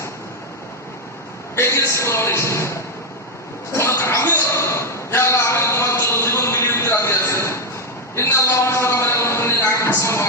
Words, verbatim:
এই জিনিসটা বলা হয়েছে। আমিও আল্লাহ আমি তোমার জন্য জীবন বিনিয়োগ রাখতে আছি। ইন্নাল্লাহু ওয়া মালাইকাতুহু ইউসাল্লুনা আলাল